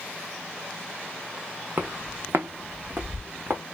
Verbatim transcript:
(no speech)